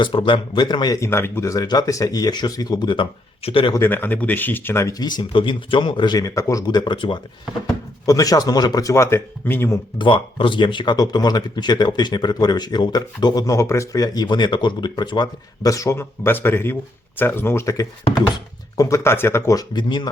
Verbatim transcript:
без проблем витримає і навіть буде заряджатися. І якщо світло буде там чотири години, а не буде шість чи навіть вісім, то він в цьому режимі також буде працювати. Одночасно може працювати мінімум два роз'ємчика, тобто можна підключити оптичний перетворювач і роутер до одного пристрою, і вони також будуть працювати безшовно, без перегріву. Це знову ж таки плюс. Комплектація також відмінна.